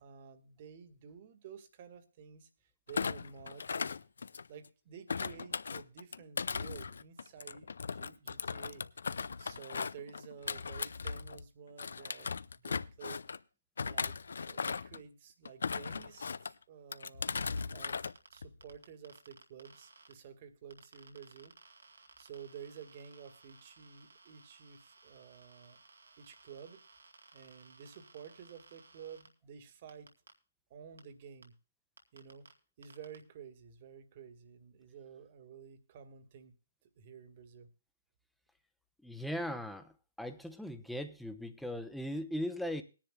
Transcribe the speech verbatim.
uh, they do those kind of things. They are mods, like they create a different world inside G- GTA. So there is a very famous one that they play, like uh, it creates like gangs uh, of supporters of the clubs, the soccer clubs here in Brazil. So there is a gang of each each uh, each club, and the supporters of the club they fight on the game. You know, it's very crazy. It's very crazy, and it's a, a really common thing t- here in Brazil. Yeah, I totally get you because it, it is like